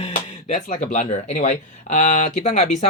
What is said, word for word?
That's like a blunder. Anyway, uh, kita nggak bisa